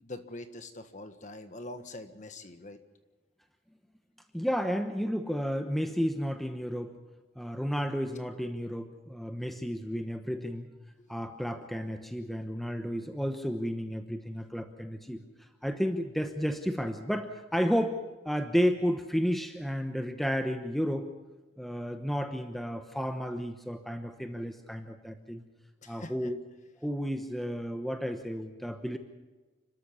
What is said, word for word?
the greatest of all time alongside Messi, right? Yeah, and you look, uh, Messi is not in Europe. Uh, Ronaldo is not in Europe. Uh, Messi is win everything a club can achieve, and Ronaldo is also winning everything a club can achieve. I think that justifies. But I hope uh, they could finish and retire in Europe, uh, not in the pharma leagues or kind of M L S kind of that thing. Uh, who who is uh, what I say the